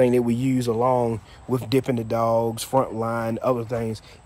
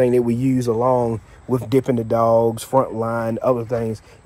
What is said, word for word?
thing that we use along with dipping the dogs, front line, other things.